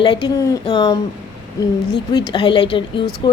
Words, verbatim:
highlighting liquid highlighter use করে